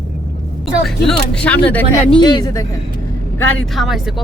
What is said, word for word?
সামনে দেখেন, এই যে দেখেন গাড়ি থামাইছে।